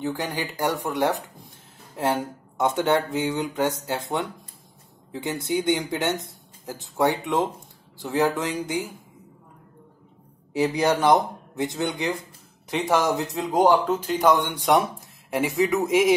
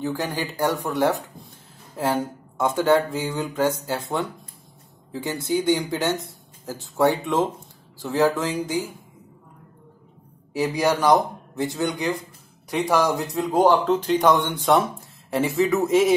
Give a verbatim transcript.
you can hit L for left, and after that we will press F one. You can see the impedance, it's quite low. So we are doing the A B R now, which will give three thousand, which will go up to three thousand sum. And if we do A A